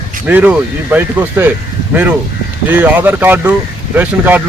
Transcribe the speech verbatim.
మీరు ఈ బయటకు వస్తే మీరు ఈ ఆధార్ కార్డు రేషన్ కార్డు